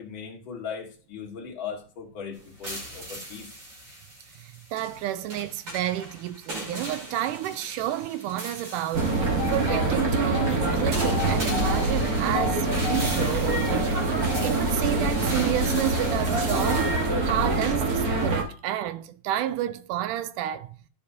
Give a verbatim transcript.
Meaningful lives usually ask for courage before it offers peace. That resonates very deeply. You know, but time would surely warn us about forgetting to play and imagine as we grow older. It would say that seriousness without joy hardens the spirit, and time would warn us that